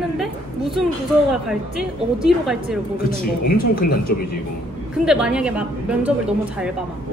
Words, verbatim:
했는데 무슨 부서가 갈지 어디로 갈지를 모르는 그치, 거. 엄청 큰 단점이지 이거. 근데 만약에 막 면접을 너무 잘 봐 막